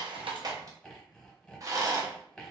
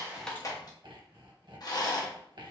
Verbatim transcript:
(no speech)